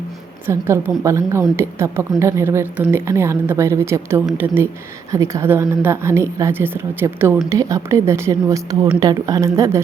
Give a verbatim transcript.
సంకల్పం బలంగా ఉంటే తప్పకుండా నెరవేరుతుంది అని ఆనందభైరవి చెప్తూ ఉంటుంది. అది కాదు ఆనంద అని రాజేశ్వరరావు చెప్తూ ఉంటే అప్పుడే దర్శన్ వస్తూ ఉంటాడు. ఆనంద